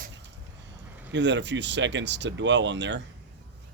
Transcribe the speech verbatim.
Give that a few seconds to dwell on there.